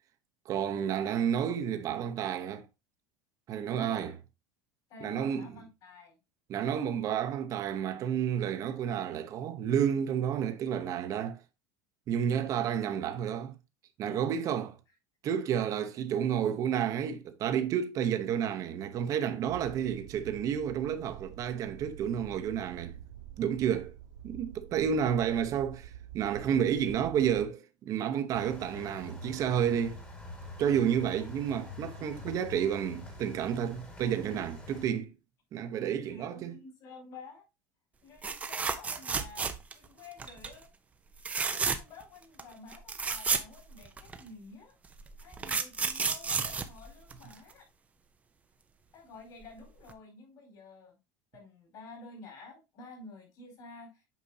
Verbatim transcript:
Còn là đang nói về Bảo Văn Tài hả? Hay là nói ai? Là Tôi nói Bảo Văn Tài. là nói một Bảo Văn Tài mà trong lời nói của nàng lại có lương trong đó nữa, tức là nàng đang Nhung nhớ ta đang nhầm lẫn rồi đó. Nàng có biết không? Trước giờ là cái chỗ ngồi của nàng ấy, ta đi trước ta dành cho nàng này, nàng không thấy rằng đó là thể hiện sự tình yêu ở trong lớp học, là ta dành trước chỗ ngồi chỗ nàng này, đúng chưa? Ta yêu nàng vậy mà sao nàng lại không để ý chuyện đó? Bây giờ Mã Văn Tài có tặng nàng một chiếc xe hơi đi, cho dù như vậy nhưng mà nó không có giá trị bằng tình cảm ta ta dành cho nàng trước tiên. Nàng phải để ý chuyện đó chứ. Ngưng Sơn bá, Ngưng Sơn bá mà quen rồi á. Bá Huynh và Mã Văn Tài là huynh đệ kết nghĩa, hai người cùng nhau họ Lương Mã. Ta gọi vậy là đúng rồi, nhưng bây giờ tình ta đôi ngã, ba người chia xa,